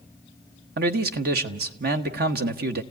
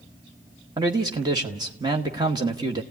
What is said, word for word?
Under these conditions, man becomes in a few days